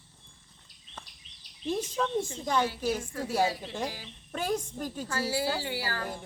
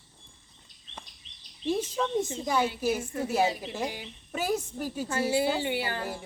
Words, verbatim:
ഈശോ മിശിഹായ്ക്ക് സ്തുതിയായിരിക്കട്ടെ. Price B to Jesus.